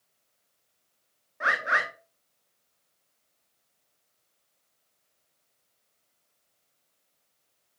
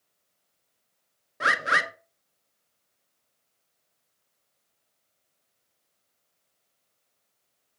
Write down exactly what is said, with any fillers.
(no speech)